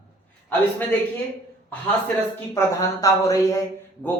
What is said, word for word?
अब इसमें देखिए हास्य रस की प्रधानता हो रही है,